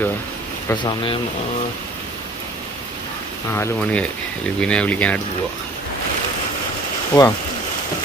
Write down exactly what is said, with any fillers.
ഇപ്പോൾ സമയം നാല് മണിയായി. ലിബിനെ വിളിക്കാനായിട്ട് പോവാം. പോവാം.